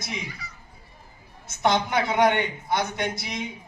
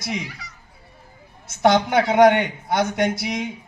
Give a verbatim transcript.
स्थापना करणारे आज त्यांची